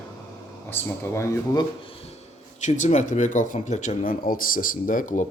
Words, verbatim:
asma tavan yığılıb. İkinci mərtəbəyə qalxan pilləkənlərin alt hissəsində qlobus